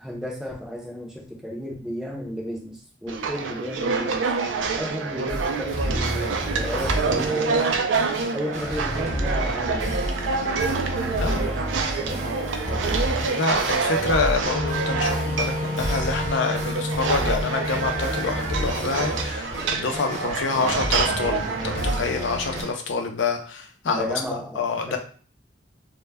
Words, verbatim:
هندسه فعايز اعمل شيفت كارير بيعمل لبيزنس والكل بيعمل فكرة برضه انت مش واخد بالك منها اللي احنا بنتخرج. يعني انا الجامعة بتاعتي لوحدي لوحدها الدفعة بيكون فيها عشرة آلاف طالب. انت متخيل عشرة آلاف طالب بقى على مستوى اه ده